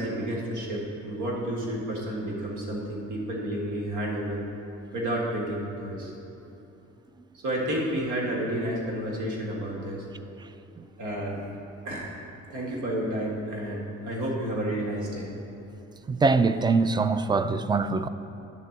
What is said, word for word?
begins to shift, and what used to be personal becomes something people willingly hand over without thinking twice. So I think we had a really nice conversation about this. And thank you for your time, and I hope you have a really nice day. Thank you. Thank you so much for this wonderful